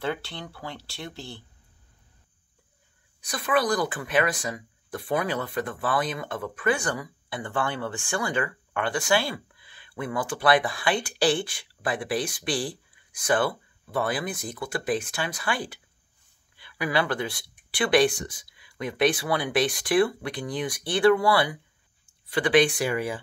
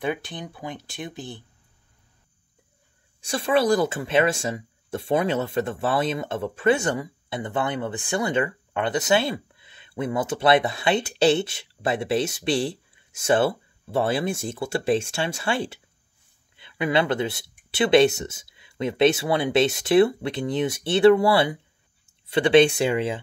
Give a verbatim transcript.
thirteen point two b. So for a little comparison, the formula for the volume of a prism and the volume of a cylinder are the same. We multiply the height h by the base b, so volume is equal to base times height. Remember, there's two bases. We have base one and base two. We can use either one for the base area.